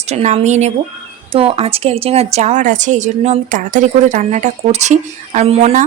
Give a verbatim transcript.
নামিয়ে নেব। তো আজকে এক জায়গায় যাওয়ার আছে, এই জন্য আমি তাড়াতাড়ি করে রান্নাটা করছি। আর মনা